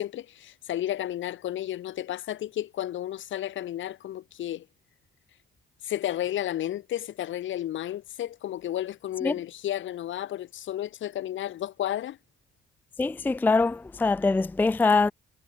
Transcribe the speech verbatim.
siempre salir a caminar con ellos. ¿No te pasa a ti que cuando uno sale a caminar como que se te arregla la mente, se te arregla el mindset, como que vuelves con una Sí, energía renovada por el solo hecho de caminar dos cuadras? sí, sí, claro. O sea, te despejas,